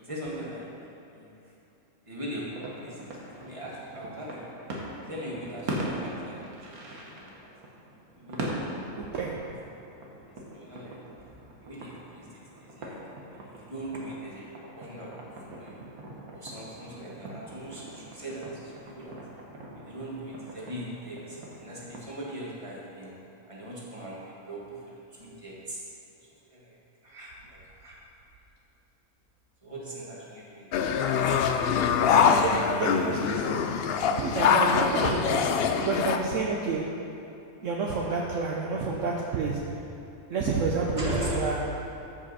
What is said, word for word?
Say something like that. The way they work is they ask you, I'll tell you. Tell me when I show you. Okay. Don't do it. Say that. They don't do it. They really did. That's if somebody else died there and they want to come and go for two deaths. So all these things actually. But I'm saying, okay, you're not from that clan, you're not from that place. Let's say, for example, you are